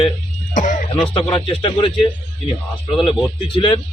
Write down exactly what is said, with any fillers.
হেনস্থা করার চেষ্টা করেছে। তিনি হাসপাতালে ভর্তি ছিলেন।